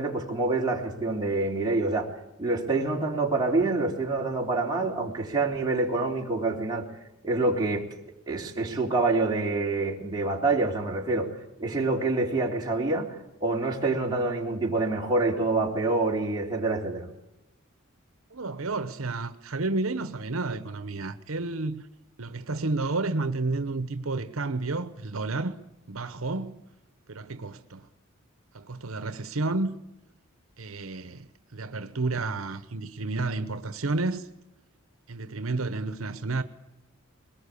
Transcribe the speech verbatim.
pues cómo ves la gestión de Mireia. O sea, ¿lo estáis notando para bien? ¿Lo estáis notando para mal? Aunque sea a nivel económico, que al final es lo que es, es su caballo de, de batalla, o sea, me refiero, ¿es en lo que él decía que sabía? ¿O no estáis notando ningún tipo de mejora y todo va peor y etcétera, etcétera? Todo va peor, o sea, Javier Milei no sabe nada de economía. Él lo que está haciendo ahora es manteniendo un tipo de cambio, el dólar, bajo, pero ¿a qué costo? A costo de recesión, eh, de apertura indiscriminada de importaciones, en detrimento de la industria nacional.